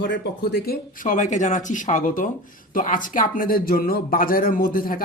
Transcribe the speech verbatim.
ঘরের পক্ষ থেকে সবাইকে জানাচ্ছি স্বাগত। তো আজকে আপনাদের জন্য বাজারের মধ্যে থাকা